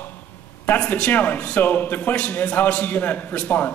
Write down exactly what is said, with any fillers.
that's the challenge. So the question is, how is she going to respond?